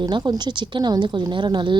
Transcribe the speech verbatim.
ஏன்னா கொஞ்சம் சிக்கனை வந்து கொஞ்சம் நேரம் நல்லா